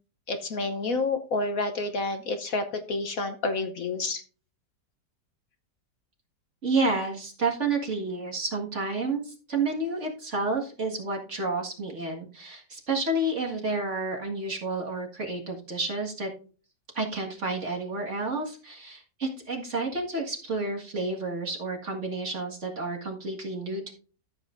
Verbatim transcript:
its menu or rather than its reputation or reviews? Yes, definitely. Sometimes the menu itself is what draws me in, especially if there are unusual or creative dishes that I can't find anywhere else. It's exciting to explore flavors or combinations that are completely new